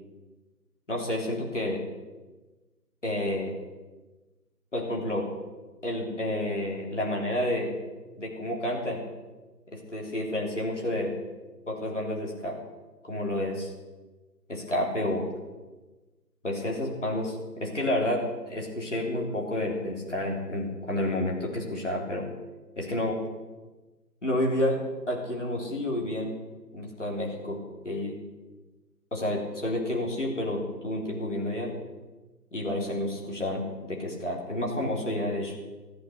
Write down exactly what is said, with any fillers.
No sé, siento que, eh, por ejemplo, el, eh, la manera de, de cómo cantan, este, se diferencia mucho de otras bandas de ska, como lo es Escape o pues esas bandas. Es que la verdad escuché muy poco de, de ska en, en- cuando el momento que escuchaba, pero es que no, no vivía aquí en Hermosillo, vivía en, en el Estado de México. Y, o sea, soy de aquí en Hermosillo, pero tuve un tiempo viviendo allá y varios amigos escuchaban de que ska es más famoso ya, de hecho.